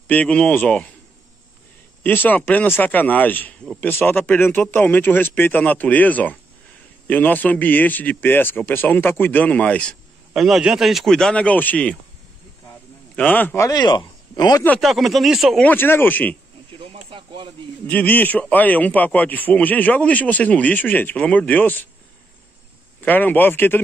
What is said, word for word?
pego no anzol. Isso é uma plena sacanagem. O pessoal está perdendo totalmente o respeito à natureza, ó, e o nosso ambiente de pesca. O pessoal não está cuidando mais. Aí não adianta a gente cuidar, né, Gauchinho? Hã? Olha aí, ó. Ontem nós estávamos comentando isso, ontem, né, Gauchinho? Tirou uma sacola de... de lixo. Olha aí, um pacote de fumo. Gente, joga o lixo de vocês no lixo, gente. Pelo amor de Deus. Caramba, eu fiquei tão...